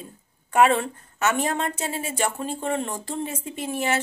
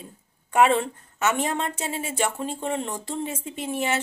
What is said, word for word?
কারণ আমি আমার চ্যানেলে যখনই কোনো নতুন রেসিপি নিয়ে আসব